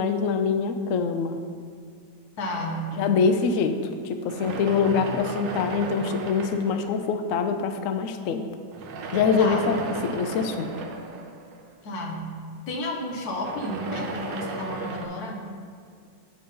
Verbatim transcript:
Mas na minha cama. Tá. Já desse jeito. Tipo assim, eu tenho um lugar pra sentar, então tipo, eu me sinto mais confortável pra ficar mais tempo. Já resolvi falar esse, esse assunto. Tá. Tem algum shopping perto de onde você tá morando agora?